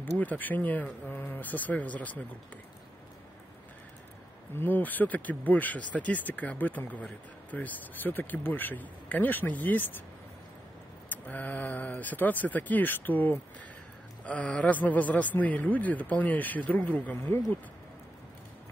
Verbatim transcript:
будет общение со своей возрастной группой. Но все-таки больше статистика об этом говорит. То есть все-таки больше. Конечно, есть э, ситуации такие, что э, разновозрастные люди, дополняющие друг друга, могут